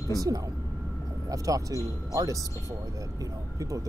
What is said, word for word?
Because, mm. you know, I've talked to artists before that, you know, people